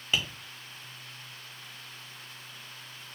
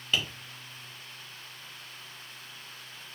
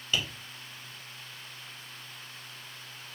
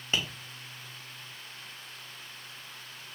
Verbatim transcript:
(no speech)